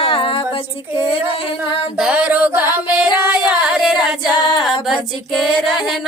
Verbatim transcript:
बच के रहना, दरोगा मेरा यार राजा बच के रहना।